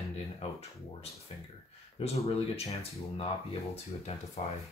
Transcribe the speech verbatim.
tendon out towards the finger. There's a really good chance you will not be able to identify